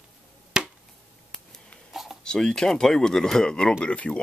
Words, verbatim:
So you can play with it a little bit if you want.